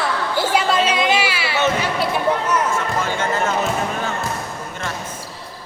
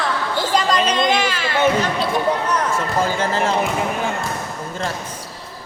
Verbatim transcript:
Isa ba na lang? Sampal ka na lang. Congrats.